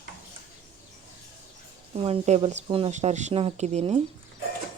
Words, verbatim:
ಒಂದು table spoon ಅಷ್ಟು ಅರಿಶಿನ ಹಾಕಿದ್ದೀನಿ.